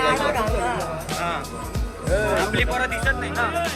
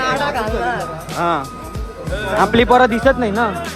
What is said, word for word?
हा आपली पोरं दिसत नाही ना.